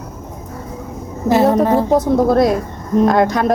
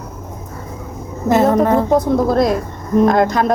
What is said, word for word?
বিড়াল তো দুধ পছন্দ করে আর ঠান্ডা